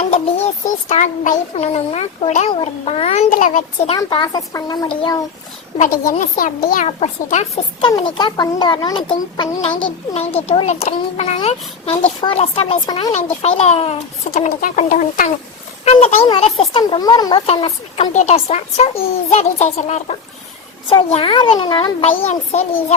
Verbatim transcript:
அந்த BSc stock by பண்ணணும்னா கூட ஒரு பாண்டில் வச்சு தான் ப்ராசஸ் பண்ண முடியும். பட் என்எஸ்சி அப்படியே ஆப்போசிட்டாக சிஸ்டமெட்டிக்காக கொண்டு வரணும்னு திங்க் பண்ணி நைன்டி நைன்டி டூவில் ட்ரெயின் பண்ணாங்க, நைன்டி ஃபோரில் எஸ்டாப்ளைஸ் பண்ணாங்க, நைன்டி ஃபைவ்ல சிஸ்டமெட்டிக்காக கொண்டு வந்துட்டாங்க. அந்த டைம் வர சிஸ்டம் ரொம்ப ரொம்ப ஃபேமஸ் கம்ப்யூட்டர்ஸ்லாம். ஸோ ஈஸியாக ரீச் ஆகிடுச்சுலாம் இருக்கும். ஸோ யார் வேணும்னாலும் பை அண்ட் சேல் ஈஸியாக